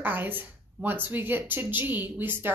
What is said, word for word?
eyes. Once we get to G, we start